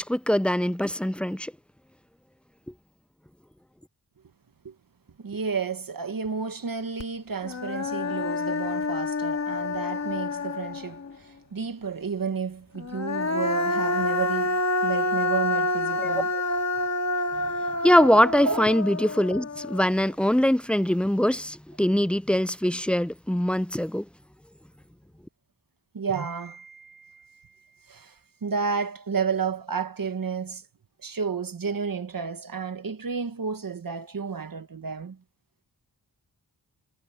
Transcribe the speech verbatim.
quicker than in person friendship. Yes, uh, emotionally, transparency glows the bond faster, and that makes the friendship deeper, even if you uh, have never like never met physically. Yeah, what I find beautiful is when an online friend remembers tiny details we shared months ago. Yeah, that level of activeness shows genuine interest, and it reinforces that you matter to them.